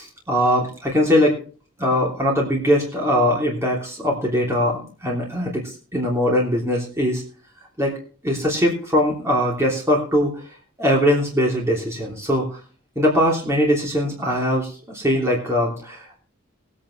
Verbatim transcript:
uh, I can say like uh, one of the biggest uh, impacts of the data and analytics in the modern business is like it's the shift from uh, guesswork to evidence based decisions. So in the past many decisions I have seen like uh,